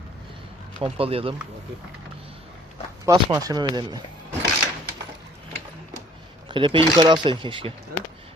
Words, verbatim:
Pompalayalım. Basma aşağı Mehmet emmi. Klepeyi yukarı alsaydın keşke. He?